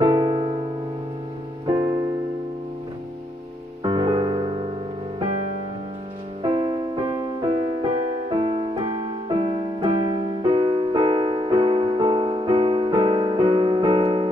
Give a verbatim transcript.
(no speech)